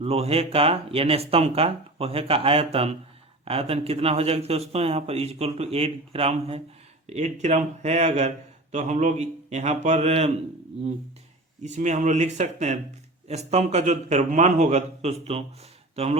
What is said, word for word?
लोहे का यानी स्तंभ का लोहे का आयतन आयतन कितना हो जाएगा दोस्तों, यहाँ पर इक्वल टू एट ग्राम है। एट ग्राम है अगर तो हम लोग यहाँ पर इसमें हम लोग लिख सकते हैं स्तंभ का जो द्रव्यमान होगा दोस्तों, तो हम लोग